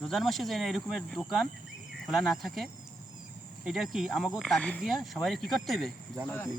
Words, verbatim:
রোজার মাসে যেন এরকমের দোকান খোলা না থাকে, এটা কি আমাকে তাগিদ দিয়া সবাই কি করতে হবে জানাতে